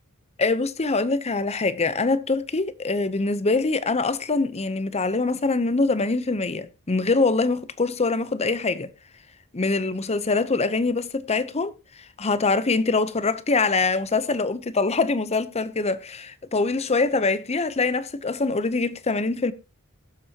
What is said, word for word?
آه، بصي هقولك على حاجة. أنا التركي آه، بالنسبة لي أنا أصلا يعني متعلمة مثلا منه ثمانين في المية من غير والله ما اخد كورس ولا ما اخد أي حاجة، من المسلسلات والأغاني بس بتاعتهم. هتعرفي انت لو اتفرجتي على مسلسل، لو قمتي طلعتي مسلسل كده طويل شوية تبعتيه، هتلاقي نفسك أصلا اوريدي جبتي ثمانين في المية.